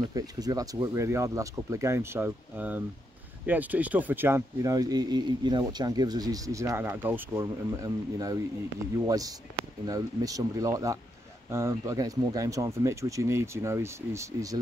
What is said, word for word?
the pitch because we've had to work really hard the last couple of games. So um, yeah, it's, it's tough for Chan. You know, he, he, you know what Chan gives us. He's, he's an out-and-out goal scorer, and, and you know, you, you always, you know, miss somebody like that. Um, but again, it's more game time for Mitch, which he needs. You know, he's he's, he's a